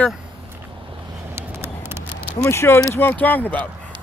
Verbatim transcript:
I'm gonna show you this is what I'm talking about.